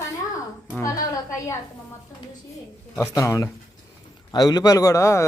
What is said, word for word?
వస్తానా ఉండు. అవి ఉల్లిపాయలు కూడా